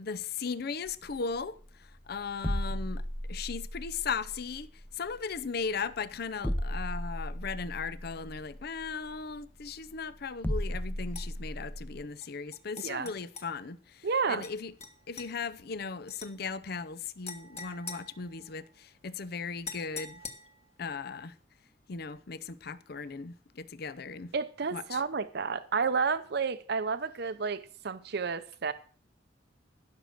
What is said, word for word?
The scenery is cool. Um, she's pretty saucy. Some of it is made up. I kind of uh, read an article and they're like, well, she's not probably everything she's made out to be in the series, but it's yeah. still really fun. Yeah. And if you if you have, you know, some gal pals you want to watch movies with, it's a very good, uh, you know, make some popcorn and get together and It does watch. Sound like that. I love like I love a good like sumptuous set